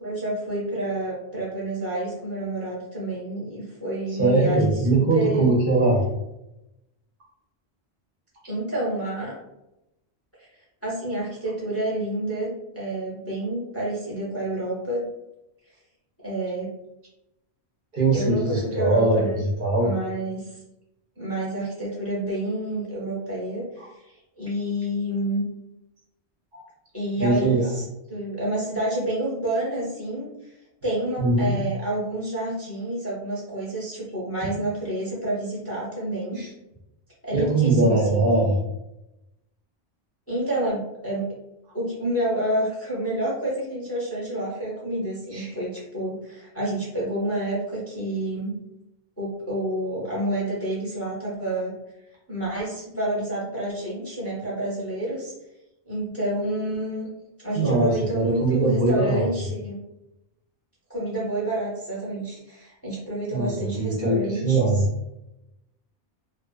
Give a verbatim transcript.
Eu já fui pra pra Buenos Aires com meu namorado também, e foi uma viagem Sério? Me conta super como que é lá. então, lá, assim, a arquitetura é linda, é bem parecida com a Europa. Eh, Tem uns eu centros nunca fui pra Europa, históricos né, e tal. mas mas a arquitetura é bem europeia. E e Mas além é. disso, é uma cidade bem urbana, assim, tem uma, Uhum. eh, alguns jardins, algumas coisas, tipo, mais natureza para visitar também. É E a comida lindíssimo, lá é da assim. hora? Então, é, é- o que, o meu, a, a melhor coisa que a gente achou de lá foi a comida, assim. Foi tipo, a gente pegou uma época que o, o, a moeda deles lá tava mais valorizado pra gente, né, para brasileiros. Então, a gente Nossa, aproveitou cara, muito o comida boa e barata. restaurante, comida boa e barata, exatamente. A gente aproveitou Nossa, bastante tudo que eu precisava. restaurantes.